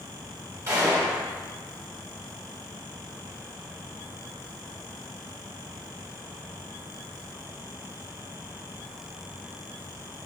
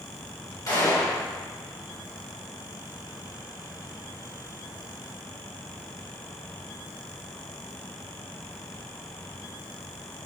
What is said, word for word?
(no speech)